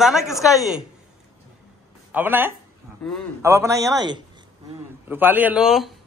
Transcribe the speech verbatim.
ताना किसका है ये? अपना है? अब अपना ही है ना ये? रूपाली हेलो।